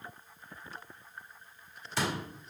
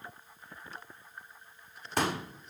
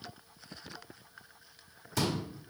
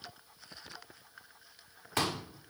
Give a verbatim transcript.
(no speech)